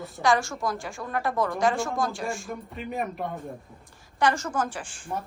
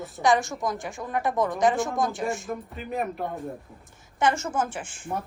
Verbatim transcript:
তেরোশো পঞ্চাশ। ওড়নাটা বড়, তেরোশো পঞ্চাশ। একদম প্রিমিয়ামটা হবে আপু, তেরোশো পঞ্চাশ।